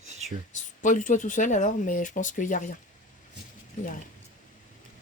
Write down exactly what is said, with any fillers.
Si tu veux. Spoil-toi tout seul alors, mais je pense qu'il n'y a rien. Il n'y a rien.